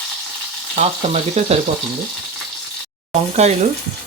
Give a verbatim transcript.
కాస్త మగ్గితే సరిపోతుంది. వంకాయలు